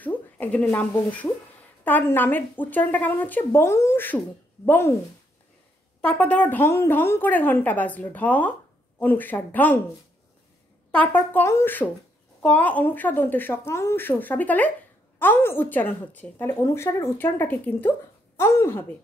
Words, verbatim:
একজনের নাম বংশু, তার নামের উচ্চারণটা কেমন হচ্ছে বংশু, বং। তারপর ধরো ঢং ঢং করে ঘন্টা বাজলো, ঢ অনুস্বার ঢং। তারপর কংস, ক অনুস্বার দন্তের স, কংস, সবই তাহলে অং উচ্চারণ হচ্ছে, তাহলে অনুস্বারের উচ্চারণটা ঠিক কিন্তু অং হবে।